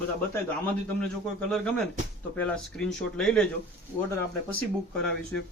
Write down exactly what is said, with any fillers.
બધા બતાવી દો. આમાંથી તમને જો કોઈ કલર ગમે ને તો પહેલા સ્ક્રીનશોટ લઈ લેજો. ઓર્ડર આપણે પછી બુક કરાવીશું.